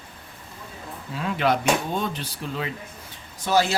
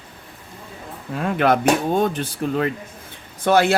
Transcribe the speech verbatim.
Hmm, grabe oh, Diyos ko Lord. So, ayan.